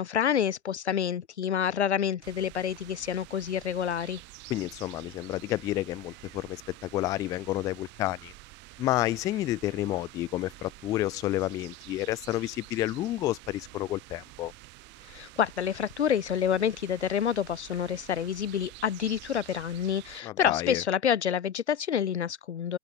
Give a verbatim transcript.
frane e spostamenti, ma raramente delle pareti che siano così irregolari. Quindi insomma mi sembra di capire che molte forme spettacolari vengono dai vulcani. Ma i segni dei terremoti, come fratture o sollevamenti, restano visibili a lungo o spariscono col tempo? Guarda, le fratture e i sollevamenti da terremoto possono restare visibili addirittura per anni, Ma però dai. spesso la pioggia e la vegetazione li nascondono.